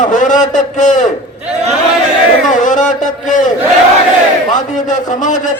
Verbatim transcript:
ಹೋರಾಟಕ್ಕೆ ನಿಮ್ಮ ಹೋರಾಟಕ್ಕೆ ಮಾದಿಗ ಸಮಾಜ